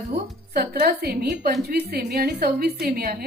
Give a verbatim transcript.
बाजू सतरा सेमी, पंचवीस सेमी आणि सव्वीस सेमी आहे.